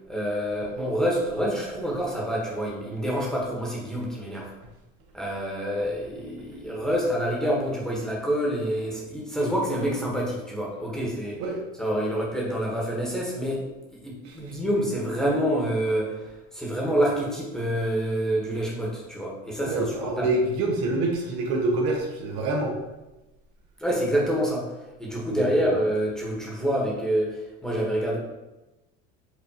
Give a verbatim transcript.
Euh, bon, Russ, Russ, je trouve encore ça va, tu vois, il, il me dérange pas trop. Moi, c'est Guillaume qui m'énerve. Euh, et Rust, à la rigueur, bon, tu vois, il se la colle et il- ça se voit que c'est un mec sympathique, tu vois. Ok, c'est, Ouais. ça aurait- il aurait pu être dans la Waffen S S, mais il- Guillaume, c'est vraiment, euh, c'est vraiment l'archétype euh, du lèche-pote, tu vois. Et ça, c'est insupportable. Mais Guillaume, c'est le mec qui sortit d'école de commerce, c'est vraiment. Ouais, c'est exactement ça. Et du coup, derrière, euh, tu, tu le vois avec. Euh, moi, j'avais regardé